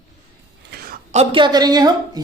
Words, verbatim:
अब क्या करेंगे हम,